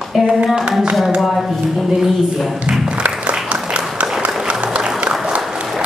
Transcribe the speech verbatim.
Erna Anjarwati, Indonesia.